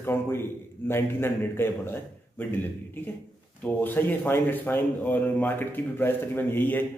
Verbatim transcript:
Discount कोई nineteen hundred का ये पड़ा है विद डिलीवरी, ठीक है। तो सही है, फाइन, इट्स फाइन। और मार्केट की भी प्राइस तकरीबन यही है।